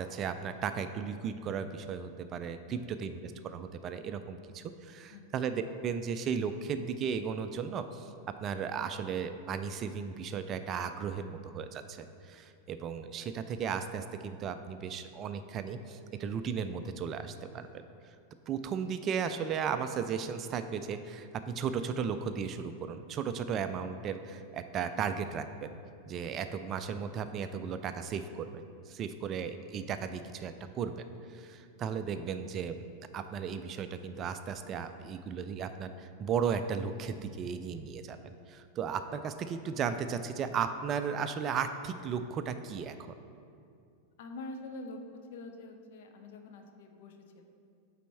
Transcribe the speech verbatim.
যাচ্ছে আপনার টাকা একটু লিকুইড করার বিষয় হতে পারে, ক্রিপ্টোতে ইনভেস্ট করা হতে পারে, এরকম কিছু। তাহলে দেখবেন যে সেই লক্ষ্যের দিকে এগোনোর জন্য আপনার আসলে মানি সেভিং বিষয়টা একটা আগ্রহের মতো হয়ে যাচ্ছে। এবং সেটা থেকে আস্তে, আস্তে কিন্তু আপনি বেশ অনেকখানি এটা রুটিনের মধ্যে চলে আসতে পারবেন। তো প্রথম দিকে আসলে আমার সাজেশনস থাকবে যে আপনি ছোট, ছোট লক্ষ্য দিয়ে শুরু করুন। ছোট, ছোট অ্যামাউন্টের একটা টার্গেট রাখবেন। যে এত মাসের মধ্যে আপনি এতগুলো টাকা সেভ করবেন। সেভ করে এই টাকা দিয়ে কিছু একটা করবেন। তাহলে দেখবেন যে আপনার এই বিষয়টা কিন্তু আস্তে, আস্তে আ এইগুলোই আপনার বড় একটা লক্ষ্যের দিকে এগিয়ে নিয়ে যাবেন। তো আপনার কাছ থেকে একটু জানতে চাচ্ছি যে আপনার আসলে আর্থিক লক্ষ্যটা কি এখন? আমার আসলে লক্ষ্য ছিল যে হচ্ছে আমি যখন আজকে বসেছিলাম